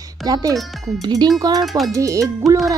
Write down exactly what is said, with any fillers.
যাতে ব্রিডিং করার পর যে এগগুলো ওরা